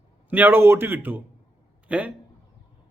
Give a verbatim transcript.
ഇനി അവിടെ വോട്ട് കിട്ടുമോ? ഏ